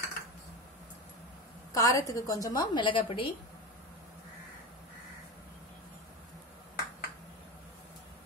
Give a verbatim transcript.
காரத்துக்கு கொஞ்சமா மிளகாய் பொடி,